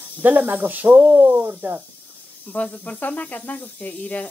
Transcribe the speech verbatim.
دلم اگه شور داد باز پرسان نکرد نگفت که ایره